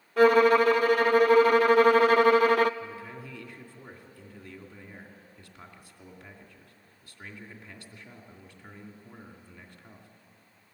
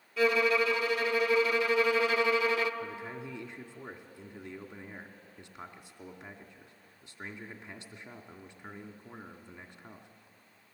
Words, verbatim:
By the time he issued forth into the open air, his pockets full of packages, the stranger had passed the shop and was turning the corner of the next house.